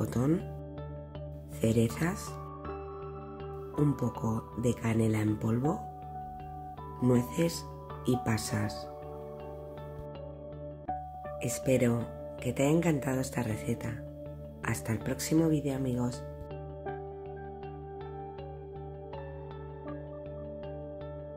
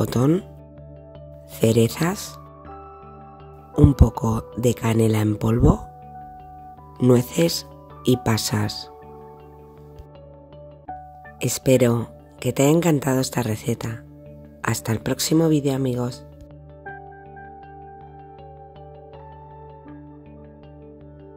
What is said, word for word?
melocotón, cerezas, un poco de canela en polvo, nueces y pasas. Espero que te haya encantado esta receta. Hasta el próximo vídeo, amigos.